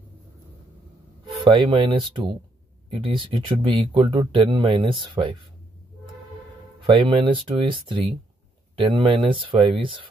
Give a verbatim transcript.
five minus two, it is it should be equal to ten minus five. five minus two is three, ten minus five is